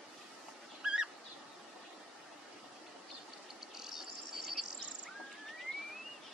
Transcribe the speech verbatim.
(no speech)